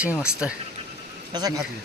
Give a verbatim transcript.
मस्त कसं खात